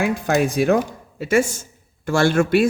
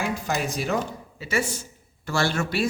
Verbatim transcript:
point five zero. It is twelve rupees.